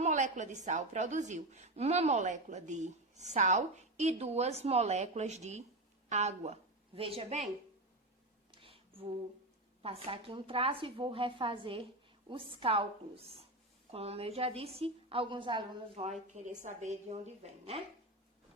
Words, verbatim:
molécula de sal produziu uma molécula de sal e duas moléculas de água. Veja bem, vou passar aqui um traço e vou refazer os cálculos. Como eu já disse, alguns alunos vão querer saber de onde vem, né?